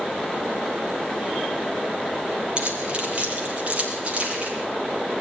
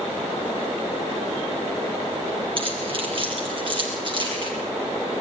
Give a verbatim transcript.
(no speech)